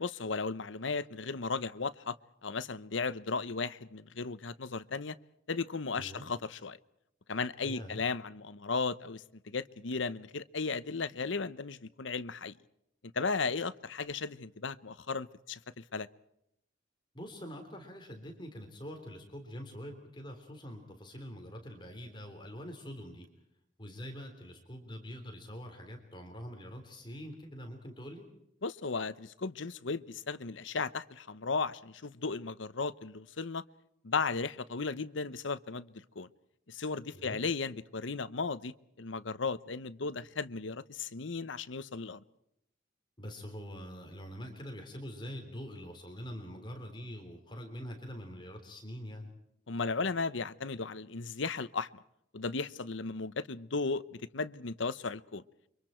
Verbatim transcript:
بُص، هو لو المعلومات من غير مراجع واضحة أو مثلًا بيعرض رأي واحد من غير وجهات نظر تانية، ده بيكون مؤشر اهم. خطر شوية. وكمان أي ياه! كلام عن مؤامرات أو استنتاجات كبيرة من غير أي أدلة غالبًا ده مش بيكون علم حقيقي. أنت بقى إيه أكتر حاجة شدت انتباهك مؤخرًا في اكتشافات الفلك؟ بُص، أنا أكتر حاجة شدّتني كانت صور تلسكوب جيمس ويب كده، خصوصًا تفاصيل المجرات البعيدة وألوان السُدُم دي، وإزاي بقى التلسكوب ده بيقدر يصوّر حاجات عمرها مليارات السنين كده، ممكن تقول لي؟ بُص، هو تلسكوب جيمس ويب بيستخدم الأشعة تحت الحمراء عشان يشوف ضوء المجرات اللي وصلنا بعد رحلة طويلة جدًا بسبب تمدد الكون. الصور دي بجد؟ فعليًا بتورينا ماضي المجرات، لأن الضوء ده خد مليارات السنين عشان يوصل للأرض. بس هو العلماء كده بيحسبوا إزاي الضوء اللي وصل لنا من المجرة دي وخرج منها كده من مليارات السنين يعني؟ هم العلماء بيعتمدوا على الانزياح الأحمر، وده بيحصل لما موجات الضوء بتتمدد من توسع الكون.